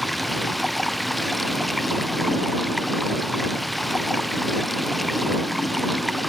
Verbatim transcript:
(no speech)